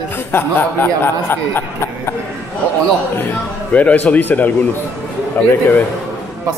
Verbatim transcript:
No habría más que... que o, o no. Bueno, eso dicen algunos. Habría que ver.